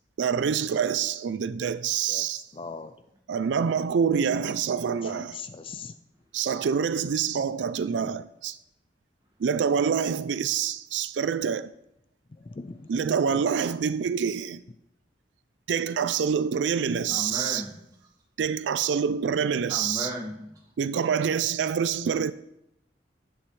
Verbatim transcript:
that raised Christ from the dead. Yes, Lord. Anamakoria Savannah. Jesus. Saturate this altar tonight. Let our life be spirited. Let our life be quickened. Take absolute preeminence. Amen. Take absolute preeminence. Amen. We come against every spirit